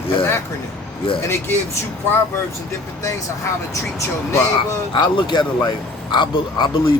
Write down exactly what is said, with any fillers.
yeah. an acronym. Yeah. And it gives you proverbs and different things on how to treat your neighbor. I, I look at it like, I, be, I believe